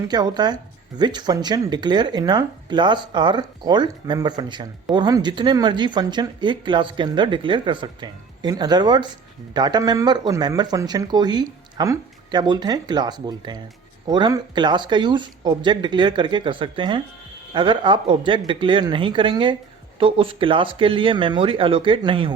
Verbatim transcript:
क्या होता है, which function declare in a class are called member function. और हम जितने मर्जी फंक्शन एक क्लास के अंदर डिक्लेयर कर सकते हैं। In other words data member और मेंबर फंक्शन को ही हम क्या बोलते हैं, क्लास बोलते हैं। और हम क्लास का यूज ऑब्जेक्ट डिक्लेयर करके कर सकते हैं। अगर आप ऑब्जेक्ट डिक्लेयर नहीं करेंगे तो उस क्लास के लिए मेमोरी एलोकेट नहीं होगी।